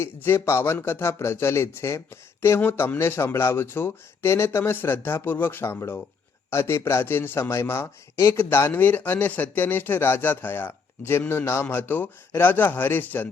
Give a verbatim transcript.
જે પાવન કથા પ્રચલિત છે તે હું તમને સંભળાવું છું, તેને તમે શ્રદ્ધાપૂર્વક સાંભળો। અતિ પ્રાચીન સમયમાં એક દાનવીર અને સત્યનિષ્ઠ રાજા થયા, જેમનું નામ હતું રાજા હરિશ્ચંદ્ર।